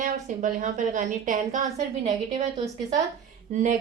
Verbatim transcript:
और सिंबल यहाँ पे लगानी है। टेन का आंसर भी नेगेटिव है तो इसके साथ नेगेटिव